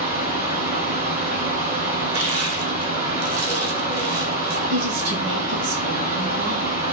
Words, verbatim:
It is to make its own way.